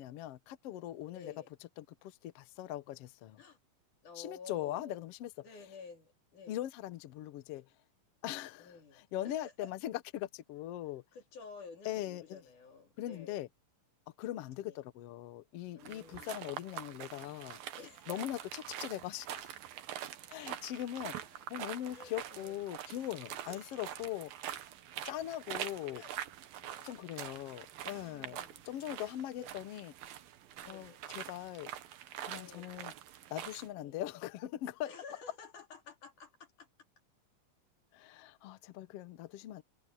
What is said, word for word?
냐면 카톡으로 "오늘 내가 네. 붙였던 그 포스트잇 봤어?"라고까지 했어요. 심했죠. 아 내가 어. 너무 심했어. 네네. 네. 이런 사람인지 모르고 이제 네. 연애할 때만 생각해 가지고 그쵸. 연애할 때 예. 모르잖아요. 네. 그랬는데 아 그러면 안 네. 되겠더라고요. 이 이 음. 불쌍한 어린 양을 내가 너무나도 채찍질 해 가지고 지금은 어 너무 귀엽고 귀여워요. 안쓰럽고 짠하고 좀 그래요. 예. 좀 전에도 한 마디 했더니 "어 네. 제발 그냥 네. 저는 놔두시면 안 돼요?" 그러는 거예요. "아 제발 그냥 놔두시면 안"